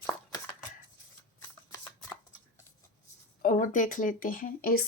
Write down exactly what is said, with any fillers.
और देख लेते हैं इस